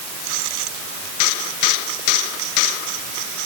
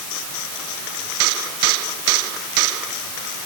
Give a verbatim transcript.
(no speech)